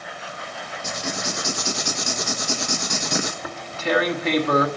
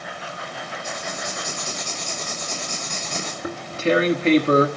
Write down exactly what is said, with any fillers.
tearing paper